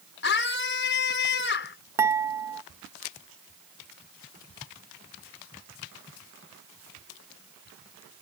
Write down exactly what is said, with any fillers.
(no speech)